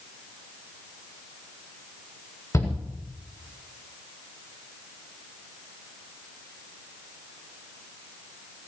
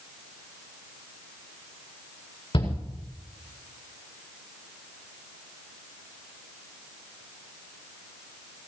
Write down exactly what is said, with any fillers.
(no speech)